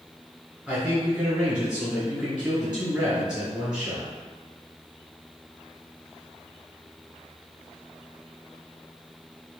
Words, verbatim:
I think we can arrange it so that you can kill the two rabbits at one shot.